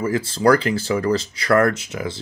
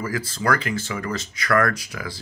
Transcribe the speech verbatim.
it's working, so it was charged as